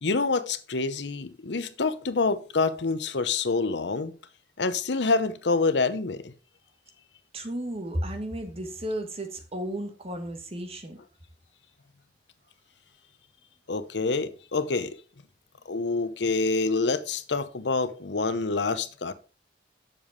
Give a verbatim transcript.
You know what's crazy? We've talked about cartoons for so long and still haven't covered anime. True, anime deserves its own conversation. Okay, okay, okay, let's talk about one last cut.